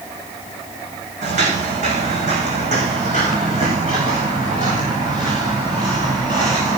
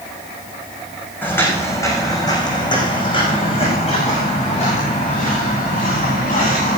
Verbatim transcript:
(no speech)